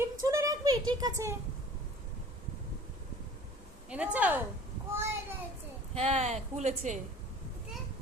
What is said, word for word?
ঠিক চুলে রাখবি, ঠিক আছে। এনেছো? হ্যাঁ, খুলেছে।